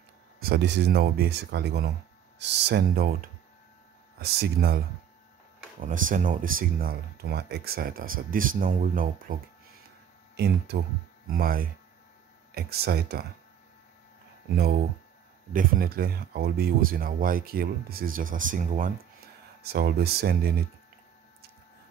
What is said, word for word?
So this is now basically gonna send out a signal. I'm gonna send out the signal to my exciter. So this now will now plug into my exciter. Now definitely I will be using a Y cable. This is just a single one. So I'll be sending it